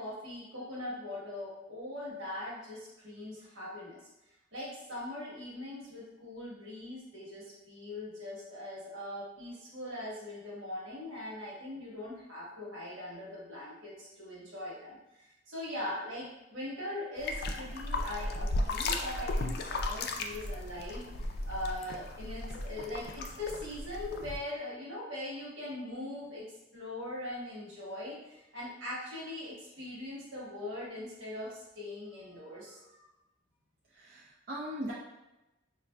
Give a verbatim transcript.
coffee, coconut water, all that just screams happiness. Like summer evenings with cool breeze, they just feel just as uh, peaceful as winter morning, and I think you don't have to hide under the blankets to enjoy them. So yeah, like winter is pretty, I agree, but I think summer feels alive. Uh, in its uh, like it's the season where uh, you know where you can move, explore, and enjoy, and actually experience the world instead of staying indoors. Um, that